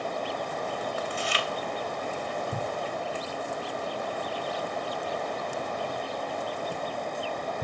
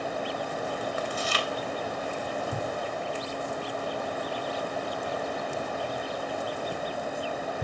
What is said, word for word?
(no speech)